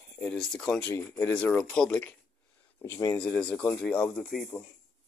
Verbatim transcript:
It is the country, it is a republic, which means it is a country of the people.